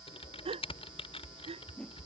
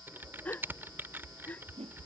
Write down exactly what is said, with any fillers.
(no speech)